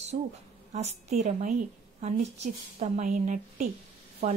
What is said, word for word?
అస్థిరమై అనిశ్చితమైనట్టి